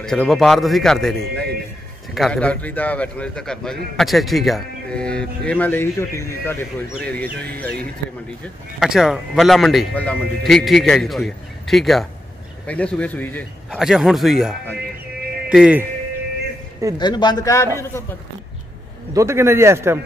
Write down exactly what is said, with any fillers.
चलो व्यापार तो करते नहीं नहीं नहीं करते डॉक्टरी दा वैटरनरी दा करना जी। अच्छा ठीक है ते ये मैं ਲਈ ਝੋਟੀ ਤੁਹਾਡੇ ਫਿਰੋਜ਼ਪੁਰ ਏਰੀਆ ਚੋਂ ਹੀ ਆਈ ਸੀ ਛੇ ਮੰਡੀ ਚ। अच्छा वल्ला मंडी वल्ला मंडी ठीक ठीक है जी ठीक है ठीक है पहले सुबह सुई जे। अच्छा हुण सुई आ हां जी ते ਇਹਨੂੰ ਬੰਦ ਕਰ ਨਹੀਂ ਇਹਨੂੰ ਦੁੱਧ ਕਿੰਨਾ ਜੀ ਇਸ ਟਾਈਮ?